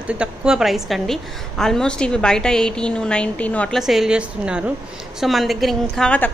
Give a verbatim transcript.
అతి తక్కువ ప్రైస్ కండి. ఆల్మోస్ట్ ఇవి బయట ఎయిటీన్ నైన్టీన్ అట్లా సేల్ చేస్తున్నారు. సో మన దగ్గర ఇంకా